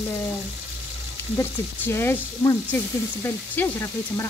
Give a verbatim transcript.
درت الدجاج. المهم الدجاج بالنسبه للدجاج راه بغيت امراه